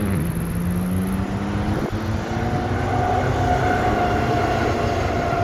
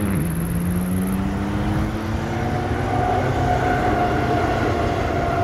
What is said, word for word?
(no speech)